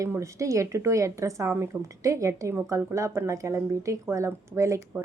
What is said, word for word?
முடிச்சுட்டு எட்டு டு எட்டரை சாமி கும்பிட்டுட்டு எட்டே முக்காலுக்குள்ளே அப்புறம் நான் கிளம்பிட்டு வேலைக்கு போகிறேன்.